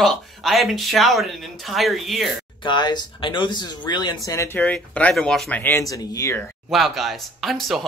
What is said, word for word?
Girl, I haven't showered in an entire year. Guys, I know this is really unsanitary, but I haven't washed my hands in a year. Wow, guys, I'm so hungry.